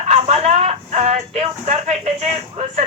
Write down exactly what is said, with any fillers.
आम्हाला ते उपकार फेडण्याचे